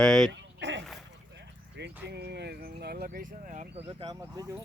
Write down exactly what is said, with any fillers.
printing અલગ છે ને આમ તો જતા આમાં બીજું